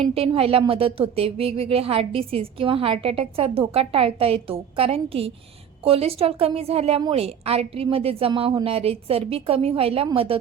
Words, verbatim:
Maintain व्हायला मदत होते. वेगवेगळे हार्ट डिसीज किंवा हार्ट अटॅकचा धोका टाळता येतो, कारण की कोलेस्ट्रॉल कमी झाल्यामुळे आर्टरीमध्ये जमा होणारे चरबी कमी व्हायला मदत